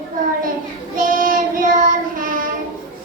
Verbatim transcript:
Wave your hand.